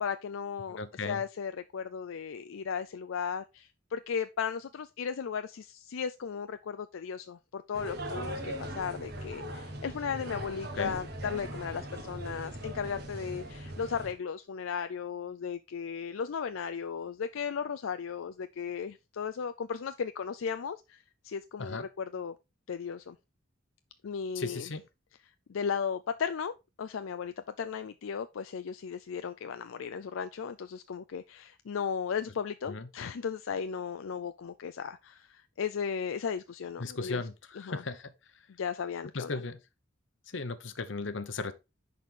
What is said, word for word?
para que no sea Okey. ese recuerdo de ir a ese lugar, porque para nosotros ir a ese lugar sí sí es como un recuerdo tedioso, por todo lo que tuvimos que pasar, de que el funeral de mi Okey. abuelita, darle de comer a las personas, encargarte de los arreglos funerarios, de que los novenarios, de que los rosarios, de que todo eso con personas que ni conocíamos, sí es como un Ajá. recuerdo tedioso. Sí, sí, Mi sí. del lado paterno, o sea, mi abuelita paterna y mi tío, pues ellos sí decidieron que iban a morir en su rancho, entonces como que no en su pueblito, Ujú. entonces ahí no no hubo como que esa ese esa discusión, ¿no? Discusión. Ellos ajá, ya sabían qué Pues que al onda. fin sí, no, pues que al final de cuentas se re